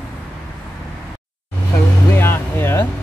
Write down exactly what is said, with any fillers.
So we are here